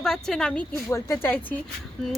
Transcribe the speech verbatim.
পাচ্ছেন আমি কি বলতে চাইছি।